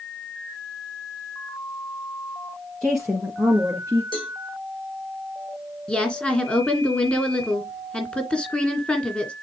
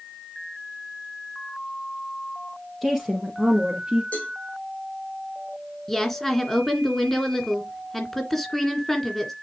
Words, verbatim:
Jason went onward a few. Yes, I have opened the window a little, and put the screen in front of it,